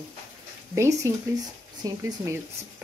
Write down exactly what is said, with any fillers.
Bem simples, simples mesmo.